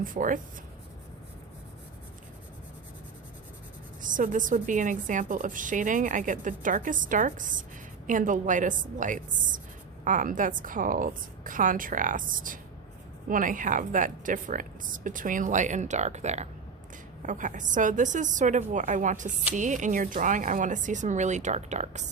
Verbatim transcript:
and forth. So this would be an example of shading. I get the darkest darks and the lightest lights. Um, that's called contrast when I have that difference between light and dark there. Okay, so this is sort of what I want to see in your drawing. I want to see some really dark darks.